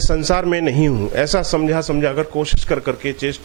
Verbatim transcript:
संसार में नहीं हूं, ऐसा समझा समझा कर कोशिश कर करके चेष्टा